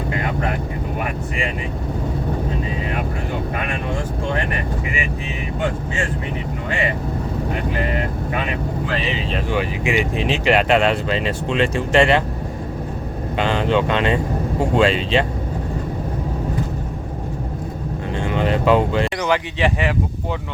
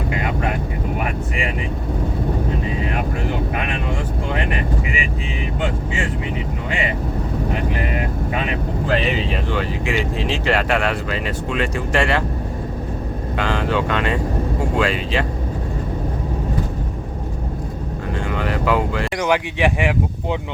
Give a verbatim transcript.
કાંઈ આપણા હાથની તો વાત છે નહીં. અને આપણે જો ઘાણાનો રસ્તો છે ને ઘરેથી બસ બે જ મિનિટનો છે, એટલે ઘાણે પૂગવા આવી ગયા. જો હજી ઘરેથી નીકળ્યા હતા રાજભાઈને સ્કૂલેથી ઉતાર્યા, કાં જો ઘાણે પૂગવા આવી ગયા. અને અમારે બાબુભાઈ વાગી ગયા છે બપોરનો